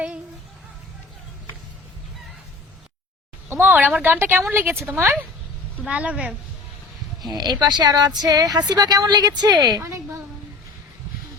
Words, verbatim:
ওমর, আমার গানটা কেমন লেগেছে তোমার? ভালো ম্যাম। হ্যাঁ, এই পাশে আরো আছে হাসিবা, কেমন লেগেছে? অনেক ভালো।